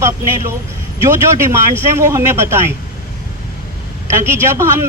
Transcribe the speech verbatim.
अपने लोग जो जो डिमांड्स हैं वो हमें बताएं, ताकि जब हम